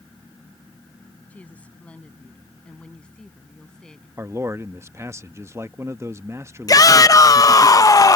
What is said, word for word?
She is a splendid beauty, and when you see her, you'll say it. Our Lord in this passage is like one of those masterly...